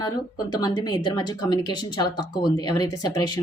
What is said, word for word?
కొంతమంది మీ ఇద్దరి మధ్య కమ్యూనికేషన్ చాలా తక్కువ ఉంది, ఎవరైతే సెపరేషన్